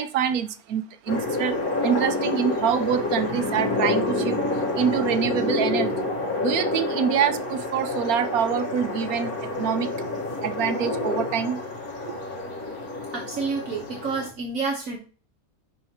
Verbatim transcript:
I find it's in- instru- interesting in how both countries are trying to shift into renewable energy. Do you think India's push for solar power could give an economic advantage over time? Absolutely, because India's